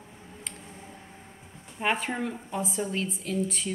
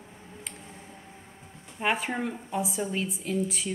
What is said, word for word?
Bathroom also leads into